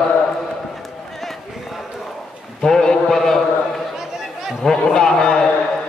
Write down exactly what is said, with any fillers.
तो एक पर रोकना है।